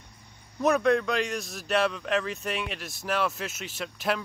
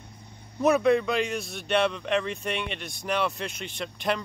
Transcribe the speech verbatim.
What up, everybody? This is a dab of everything. It is now officially September.